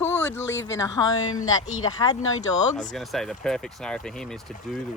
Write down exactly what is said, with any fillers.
could live in a home that either had no dogs. I was going to say the perfect scenario for him is to do the